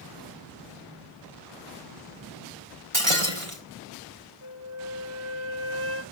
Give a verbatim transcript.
(no speech)